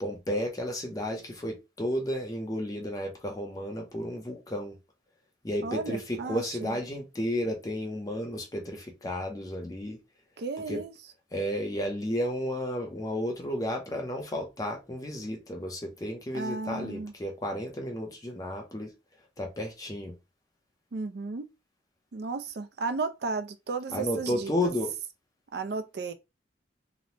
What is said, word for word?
Pompeia é aquela cidade que foi toda engolida na época romana por um vulcão. E aí Olha, petrificou a fácil. cidade inteira, tem humanos petrificados ali, Que porque isso? é, e ali é uma, um outro lugar para não faltar com visita. Você tem que visitar ali, Ah, porque é quarenta minutos de Nápoles, tá pertinho. uhum. Nossa, anotado todas essas Anotou tudo? dicas. Anotei.